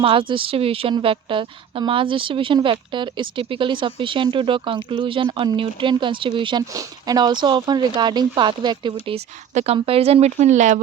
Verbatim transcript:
mass distribution vector. The mass distribution vector is typically sufficient to draw conclusion on nutrient contribution and also often regarding pathway activities. The comparison between level